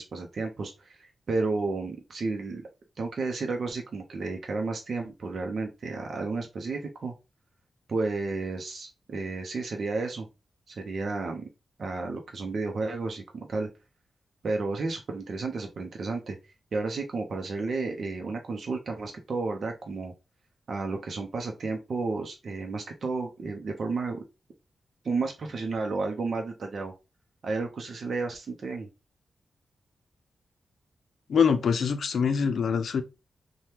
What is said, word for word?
pasatiempos, pero si tengo que decir algo así como que le dedicara más tiempo realmente a algo en específico, pues eh, sí, sería eso, sería mm, a lo que son videojuegos y como tal. Pero sí, súper interesante, súper interesante. Y ahora sí, como para hacerle eh, una consulta, más que todo, ¿verdad? Como a lo que son pasatiempos, eh, más que todo eh, de forma un más profesional o algo más detallado. ¿Hay algo que usted se lee bastante bien? Bueno, pues eso que usted me dice, la verdad, soy